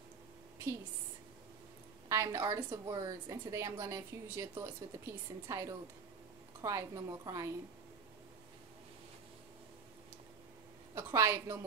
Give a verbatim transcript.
Peace. I am the artist of words, and today I'm going to infuse your thoughts with the piece entitled, Cry of No More Crying. A cry of no more